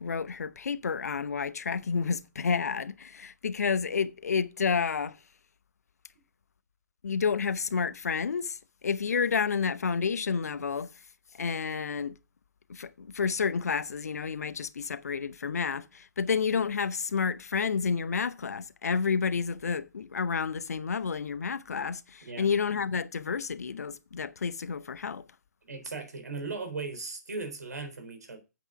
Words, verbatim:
wrote her paper on why tracking was bad, because it, it, uh, you don't have smart friends. If you're down in that foundation level, and for, for certain classes, you know, you might just be separated for math, but then you don't have smart friends in your math class. Everybody's at the around the same level in your math class, yeah. and you don't have that diversity, those that place to go for help. Exactly. And in a lot of ways, students learn from each other.